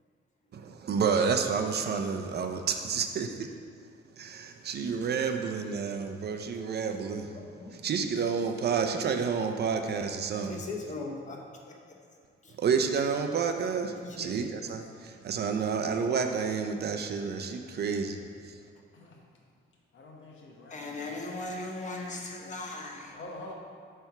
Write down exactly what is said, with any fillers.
Bro, that's what I was trying to. I was. She rambling now, bro. She rambling. She should get her own pod. She trying to get her own podcast or something. It's his own podcast. Oh yeah, she got her own podcast. See, that's how. That's how I know how out of whack I am with that shit. Like, she crazy. I don't think she's right. And anyone who wants to lie. Oh, oh.